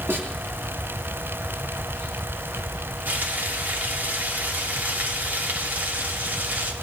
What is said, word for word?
(no speech)